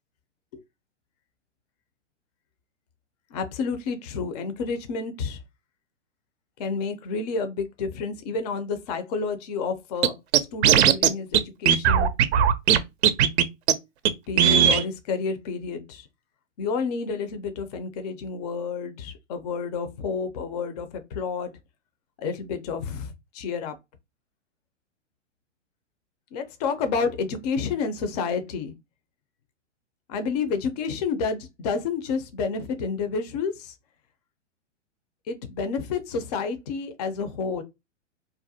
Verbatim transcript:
Absolutely true. Encouragement can make really a big difference even on the psychology of a student during his education period or his career period. We all need a little bit of encouraging word, a word of hope, a word of applaud, a little bit of cheer up. Let's talk about education and society. I believe education does, doesn't just benefit individuals, it benefits society as a whole.